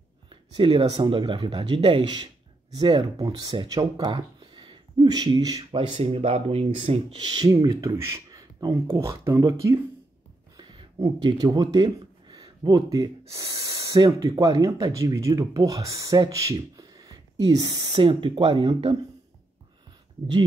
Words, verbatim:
Aceleração da gravidade dez, zero vírgula sete é o K, e o X vai ser me dado em centímetros. Então, cortando aqui, o que que eu vou ter? Vou ter cento e quarenta dividido por sete, e cento e quarenta dividido